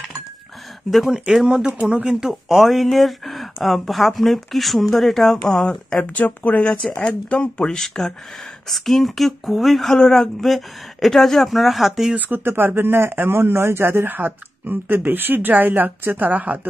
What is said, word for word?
দেখুন এর মধ্যে কোনো কিন্তু অয়েলের ভাব নেই, কি সুন্দর এটা অ্যাবজর্ব করে গেছে, একদম পরিষ্কার, স্কিনকে খুবই ভালো রাখবে। এটা যে আপনারা হাতে ইউজ করতে পারবেন না এমন নয়, যাদের হাতে বেশি ড্রাই লাগছে তারা হাতে